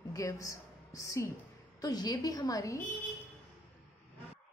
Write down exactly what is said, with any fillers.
gives C। तो ये भी हमारी